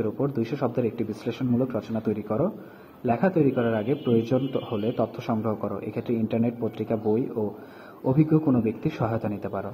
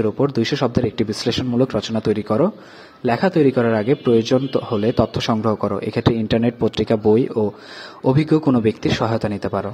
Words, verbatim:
ওপর দুইশো শব্দের একটি বিশ্লেষণমূলক রচনা তৈরি করো। লেখা তৈরি করার আগে প্রয়োজন হলে তথ্য সংগ্রহ করো। এক্ষেত্রে ইন্টারনেট, পত্রিকা, বই ও অভিজ্ঞ কোনো ব্যক্তির সহায়তা নিতে পারো।